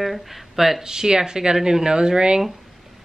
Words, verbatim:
but she actually got a new nose ring